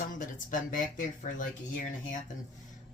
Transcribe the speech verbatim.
but it's been back there for like a year and a half, and